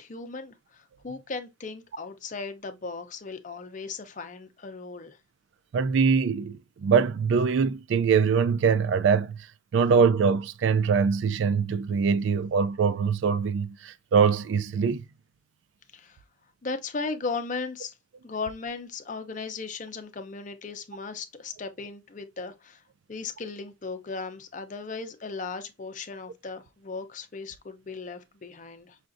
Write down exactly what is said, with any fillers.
human who can think outside the box will always find a role. But we, but do you think everyone can adapt? Not all jobs can transition to creative or problem-solving roles easily. That's why governments, governments, organizations, and communities must step in with the reskilling programs. Otherwise, a large portion of the workspace could be left behind.